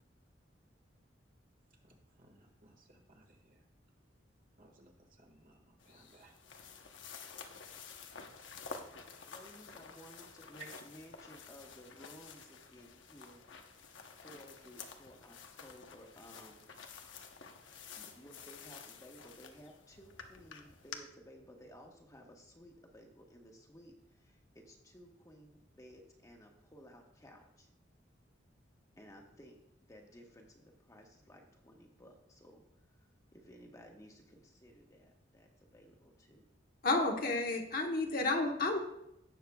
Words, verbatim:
I'll knock myself out of here. I was looking something up. Okay, I'm back. I wanted to make mention of the rooms again here for the for October. Um, what they have available, they have two queen beds available. They also have a suite available. In the suite, it's two queen beds and a pull-out couch. And I think that difference in the price is like twenty bucks. So if anybody needs to consider that, that's available too. Oh, okay. I need that. I, I,